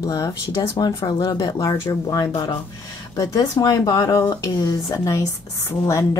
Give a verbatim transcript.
love. She does one for a little bit larger wine bottle, but this wine bottle is a nice slender